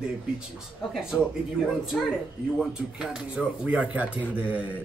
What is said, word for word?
the peaches. Okay. So if you You're want started. to, you want to cut. So we are cutting the